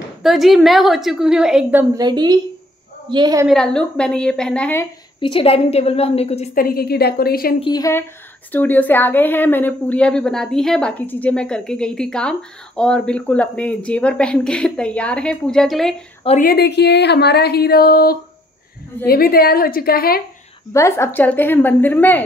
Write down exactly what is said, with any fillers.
तो जी मैं हो चुकी हूँ एकदम रेडी। ये है मेरा लुक, मैंने ये पहना है। पीछे डाइनिंग टेबल में हमने कुछ इस तरीके की डेकोरेशन की है। स्टूडियो से आ गए हैं, मैंने पूरियाँ भी बना दी हैं, बाकी चीज़ें मैं करके गई थी काम, और बिल्कुल अपने जेवर पहन के तैयार है पूजा के लिए। और ये देखिए हमारा हीरो, ये भी तैयार हो चुका है। बस अब चलते हैं मंदिर में।